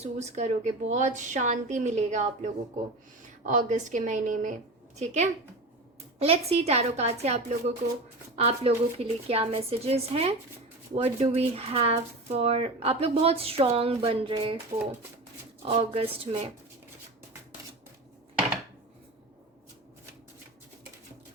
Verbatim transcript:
महसूस करोगे, बहुत शांति मिलेगा आप लोगों को अगस्त के महीने में, ठीक है। लेट्स सी टैरो कार्ड से आप लोगों को आप लोगों के लिए क्या मैसेजेस हैं। What do we have for, आप लोग बहुत स्ट्रॉन्ग बन रहे हो अगस्त में।